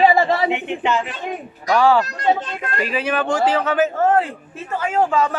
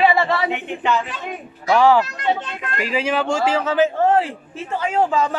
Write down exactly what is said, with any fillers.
Alagaan niyo si Charity. Oo. Tingnan niyo mabuti yung kamay. Oy, dito kayo. Baka